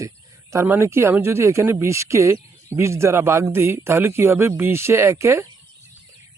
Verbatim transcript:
তার মানে কি আমি যদি এখানে বিশকে বিশ দ্বারা ভাগ দিই তাহলে কী হবে, বিশে একে